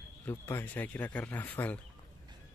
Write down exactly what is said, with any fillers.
Lupa, saya kira karnaval.